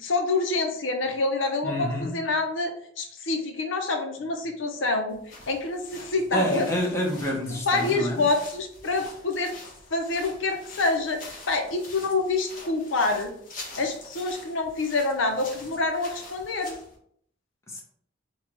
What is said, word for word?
só de urgência, na realidade, ele não uhum. pode fazer nada específico. E nós estávamos numa situação em que necessitava é, é, é de várias votos para poder fazer o que quer que seja. Bem, e tu não ouviste culpar as pessoas que não fizeram nada ou que demoraram a responder.